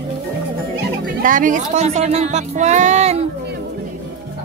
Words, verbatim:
Daming sponsor ng pakwan.